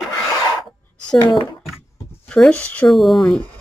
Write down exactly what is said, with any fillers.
So, first sirloin.